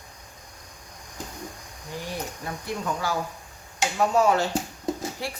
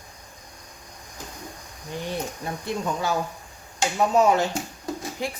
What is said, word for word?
นี่น้ำจิ้มของเราเป็นหม้อๆเลยพริก